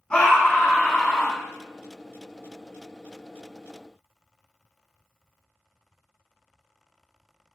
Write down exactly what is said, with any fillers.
(no speech)